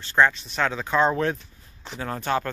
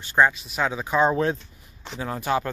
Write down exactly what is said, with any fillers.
scratch the side of the car with. And then on top of